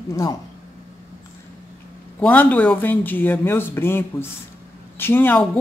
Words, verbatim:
Não. Quando eu vendia meus brincos, tinha algum